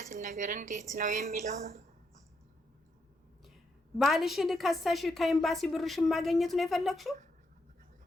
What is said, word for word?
ነገር እንዴት ነው የሚለው ነው። ባልሽን ከሰሽ ከኤምባሲ ብርሽን ማግኘት ነው የፈለግሽው?